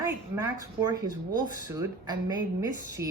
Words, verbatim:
Max wore his wolf suit and made mischief